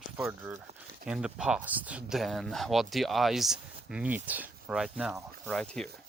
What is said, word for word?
further in the past than what the eyes meet right now, right here.